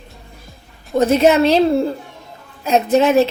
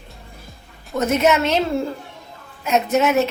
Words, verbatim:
ওদিকে আমি এক জায়গায় রেখে